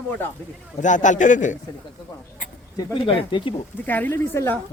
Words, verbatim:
തൽക്കൊക്കെ